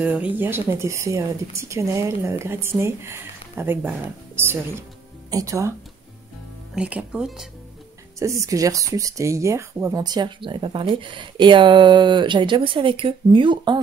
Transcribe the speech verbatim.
Hier, je m'étais fait euh, des petits quenelles euh, gratinés avec bah, ce riz. Et toi? Les capotes? Ça, c'est ce que j'ai reçu, c'était hier ou avant-hier, je vous en avais pas parlé. Et euh, j'avais déjà bossé avec eux, New Angers.